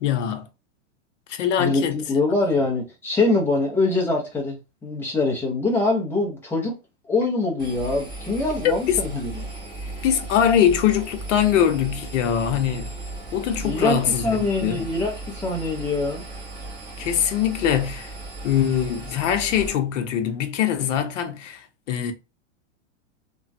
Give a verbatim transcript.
Ya Millet felaket. uyguluyorlar yani. Şey mi bu, hani öleceğiz artık hadi. Bir şeyler yaşayalım. Bu ne abi? Bu çocuk oyunu mu bu ya? Kim yazdı abi Biz senaryoyu? biz Arya'yı çocukluktan gördük ya. Hani o da çok İğrenç bir rahatsız sahneydi. edici. İğrenç bir sahneydi ya. Kesinlikle e, her şey çok kötüydü. Bir kere zaten e,